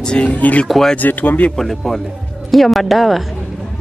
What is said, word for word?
Je, ilikuwaje? Tuambie polepole. Hiyo madawa